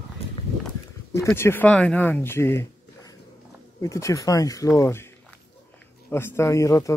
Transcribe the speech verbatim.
Uite ce fain, Angie. Uite ce fain flori. Asta e rotodendron.